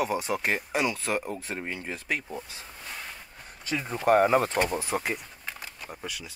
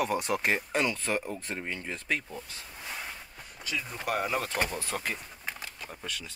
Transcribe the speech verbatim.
twelve volt socket and also auxiliary and U S B ports. Should require another twelve volt socket by pushing this